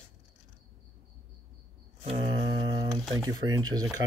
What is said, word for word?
Um, thank you for your interest in